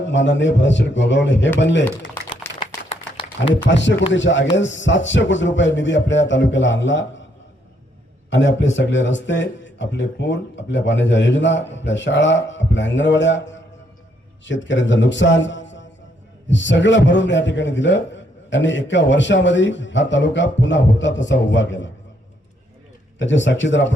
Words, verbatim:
माननीय भरतशेठ गोगावले हे बनले आणि पाचशे कोटीच्या अगेन्स्ट सातशे कोटी रुपये निधी आपल्या तालुक्याला आणला आणि आपले सगळे रस्ते, आपले पूल, आपल्या पाण्याच्या योजना, आपल्या शाळा, आपल्या अंगणवाड्या, शेतकऱ्यांचं नुकसान हे सगळं भरून या ठिकाणी दिलं आणि एका वर्षामध्ये हा तालुका पुन्हा होता तसा उभा केला. त्याचे साक्षीदार